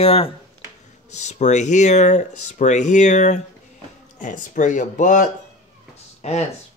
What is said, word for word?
here, spray here, spray here, and spray your butt, and